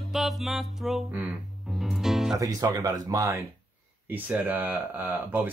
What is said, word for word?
above my throat. Mm. I think he's talking about his mind. He said uh, uh, above his